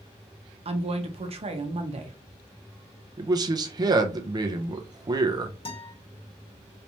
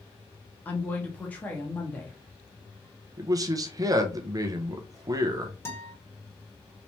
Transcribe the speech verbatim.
I'm going to portray on Monday. It was his head that made him look queer.